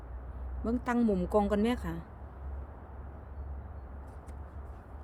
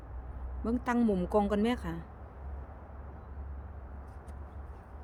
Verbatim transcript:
เบิ่งตั้งมุมกล้องกันแม่ค่ะ